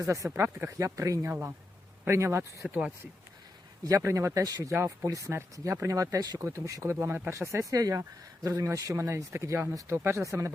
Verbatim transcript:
За все в практиках я прийняла. Прийняла цю ситуацію. Я прийняла те, що я в полі смерті. Я прийняла те, що коли, тому що коли була в мене перша сесія, я зрозуміла, що в мене є такий діагноз, то перш за все мене